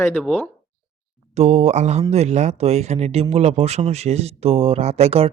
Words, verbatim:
দেব। তো আলহামদুলিল্লাহ তো এখানে ডিমগুলো বসানো শেষ। তো রাত এগারোটা